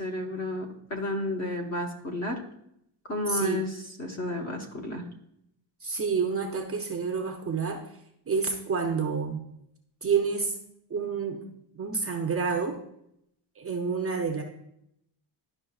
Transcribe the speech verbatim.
cerebro, perdón, de vascular. ¿Cómo Sí, es eso de vascular? sí, un ataque cerebrovascular es cuando tienes un, un sangrado en una de, la-